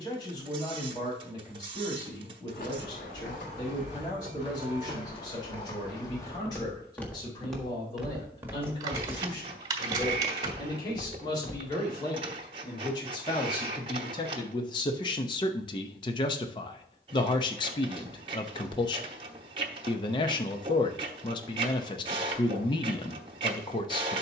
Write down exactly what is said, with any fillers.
judges were not embarked in a conspiracy with the legislature, they would pronounce the resolutions of such a majority to be contrary to the supreme law of the land, unconstitutional, and void. And the case must be very flagrant, in which its fallacy could be detected with sufficient certainty to justify the harsh expedient of compulsion. The national authority must be manifested through the medium of the courts of